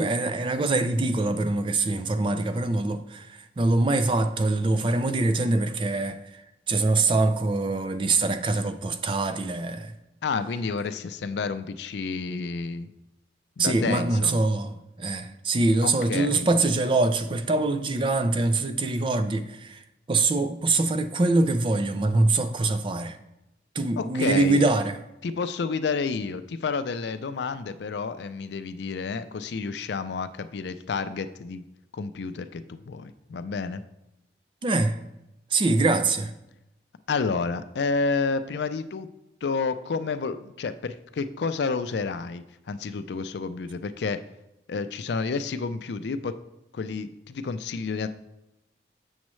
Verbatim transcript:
È è una cosa ridicola per uno che studia informatica, però non l'ho non l'ho mai fatto e lo devo fare mo di recente perché cioè, sono stanco di stare a casa col portatile. Ah, quindi vorresti assemblare un P C da Sì, te, ma non insomma. so, eh, sì, lo so, Ok. lo spazio ce l'ho, c'ho quel tavolo gigante, non so se ti ricordi, posso, posso fare quello che voglio, ma non so cosa fare. Tu mi devi Ok, guidare. ti posso guidare io, ti farò delle domande però e mi devi dire, eh, così riusciamo a capire il target di computer che tu vuoi, va bene? Eh, sì, grazie. Allora, eh, prima di tutto, come vol- cioè, per che cosa lo userai anzitutto questo computer? Perché eh, ci sono diversi computer, io po- quelli, ti ti consiglio di